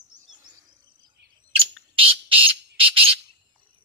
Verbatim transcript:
(no speech)